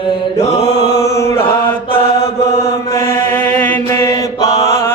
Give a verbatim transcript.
ढूंढा तब मैंने पा